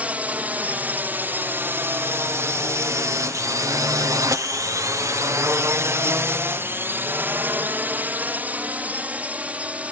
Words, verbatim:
(no speech)